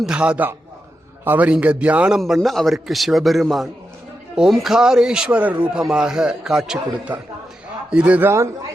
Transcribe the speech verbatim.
தாதா அவர் இங்கே தியானம் பண்ண அவருக்கு சிவபெருமான் ஓம்காரேஸ்வரர் ரூபமாக காட்சி கொடுத்தார். இதுதான்